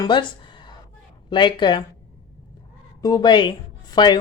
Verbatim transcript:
numbers like uh, two by five